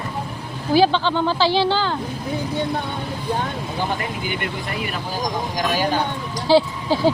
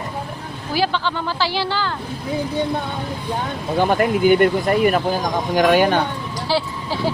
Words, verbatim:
Kuya, baka mamatay yan na. Hindi, hindi maalit yan. Huwag mamatay, hindi deliver ko sa iyo. Napunta nakapunira yan na.